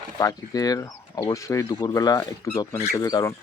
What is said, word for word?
পাখিদের অবশ্যই দুপুরবেলা একটু যত্ন নিতে হবে, কারণ